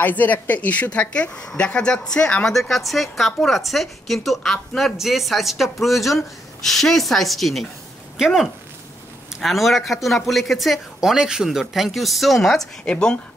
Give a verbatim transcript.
সাইজের একটা ইস্যু থাকে, দেখা যাচ্ছে আমাদের কাছে কাপড় আছে কিন্তু আপনার যে সাইজটা প্রয়োজন সেই সাইজটি নেই। কেমন? আনোয়ারা খাতুন আপু লিখেছে অনেক সুন্দর, থ্যাংক ইউ সো মাচ। এবং